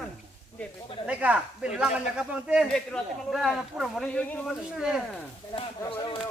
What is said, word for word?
Teka, bilangan niya kapang tin. Wala na pura mo rin yung